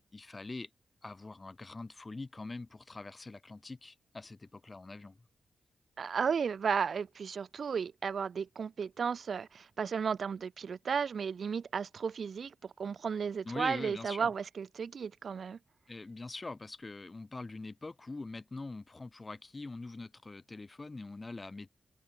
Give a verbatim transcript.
il fallait avoir un grain de folie quand même pour traverser l'Atlantique à cette époque-là en avion. Ah oui, bah et puis surtout, oui, avoir des compétences, heu, pas seulement en termes de pilotage, mais limite astrophysique pour comprendre les Oui, étoiles oui, et bien sûr. savoir où est-ce qu'elles te guident quand même. Et bien sûr, parce qu'on parle d'une époque où maintenant on prend pour acquis, on ouvre notre téléphone et on a la mé